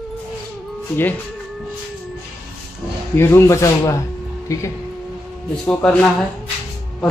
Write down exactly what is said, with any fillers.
ये ये रूम बचा हुआ है, ठीक है, इसको करना है।